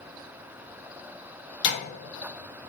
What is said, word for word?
(no speech)